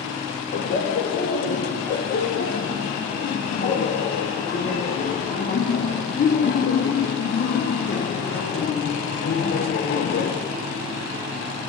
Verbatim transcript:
(no speech)